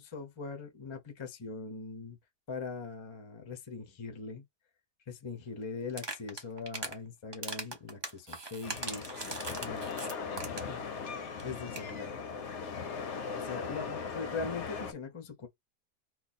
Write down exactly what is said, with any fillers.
software, una aplicación para restringirle, restringirle el acceso a, a Instagram, el acceso a Facebook, desde el celular. O sea, no, realmente funciona con su